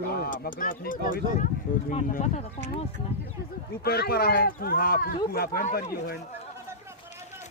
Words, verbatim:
Ah, mas não tem corrido. Tu per para hai, tu ha, tu ha pen par jo hai.